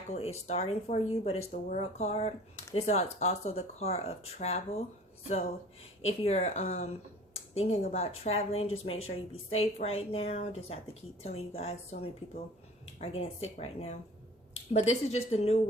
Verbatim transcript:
is starting for you, but it's the World card. This is also the card of travel. So if you're um thinking about traveling, just make sure you be safe right now. Just have to keep telling you guys, so many people are getting sick right now. But this is just the new